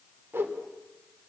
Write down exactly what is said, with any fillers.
(no speech)